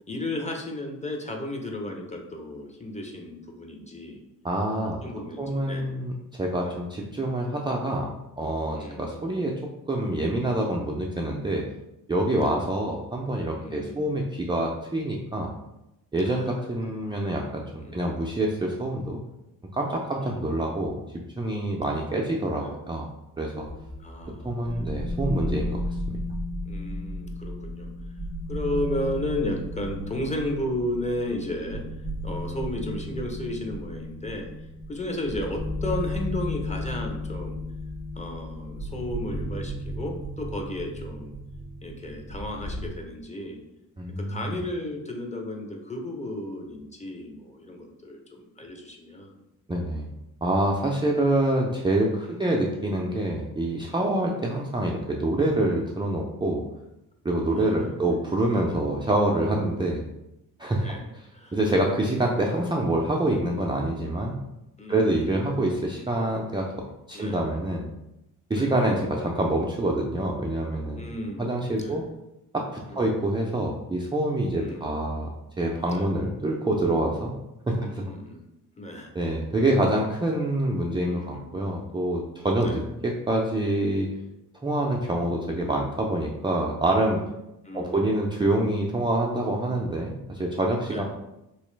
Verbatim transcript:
일을 하시는데 자금이 들어가니까 또 힘드신 부분인지 아 어떤 부분인지 네. 보통은 제가 좀 집중을 하다가 어 제가 음. 소리에 쪼끔 예민하다고는 못 느꼈는데 여기 와서 한 번 이렇게 소음에 귀가 트이니까 예전 같으면은 약간 좀 그냥 무시했을 소음도 좀 깜짝깜짝 놀라고 집중이 많이 깨지더라고요. 그래서 아 보통은 네 네네. 소음 문제인 것 같습니다. 음 그렇군요. 그러면은 약간 동생분의 이제 어 소음이 좀 신경 쓰이시는 모양인데 그중에서 이제 어떤 행동이 가장 좀 어 소음을 유발시키고 또 거기에 좀 이렇게 당황하시게 되는지 그러니까 음. 강의를 듣는다고 했는데 그 부분인지 뭐 이런 것들 좀 알려주시면 네네. 아 사실은 제일 크게 느끼는 게 이 샤워할 때 항상 이렇게 노래를 틀어 놓고 그리고 아 노래를 또 네. 부르면서 샤워를 하는데 네. 이제 제가 그 시간대에 항상 뭘 하고 있는 건 아니지만 그래도 일을 하고 있을 시간대가 네. 겹친다면은 그 시간에 제가 잠깐 멈추거든요. 왜냐하면은 음 네. 화장실도 딱 붙어 음. 있고 해서 이 소음이 이제 음. 다 제 네. 방문을 뚫고 들어와서 그래서 음 네. 네 그게 가장 큰 문제인 것 같고요. 또 저녁 네. 늦게까지 통화하는 경우도 되게 많다 보니까 나름 어 음. 본인은 조용히 통화한다고 하는데 사실 저녁 시간 네.